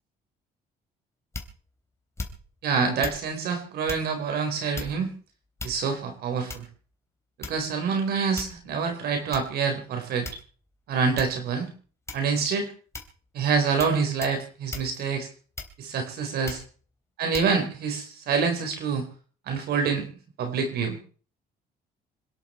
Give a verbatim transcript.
Yeah, that sense of growing up alongside him is so pow- powerful because Salman Khan has never tried to appear perfect or untouchable, and instead he has allowed his life, his mistakes, his successes, and even his silences to unfold in public view.